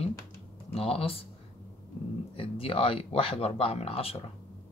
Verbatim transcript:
ناقص الدي اي واحد واربعة من عشرة